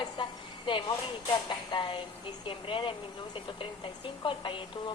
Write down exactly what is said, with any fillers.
Debemos registrar que hasta en diciembre de mil novecientos treinta y cinco el país tuvo